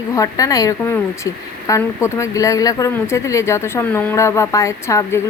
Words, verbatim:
ঘরটা না এরকমই মুছি, কারণ প্রথমে গিলা গিলা করে মুছে দিলে যত সব নোংরা বা পায়ের ছাপ যেগুলো